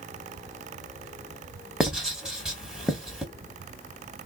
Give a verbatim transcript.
(no speech)